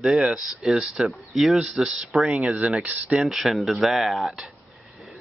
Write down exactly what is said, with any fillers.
this is to use the spring as an extension to that.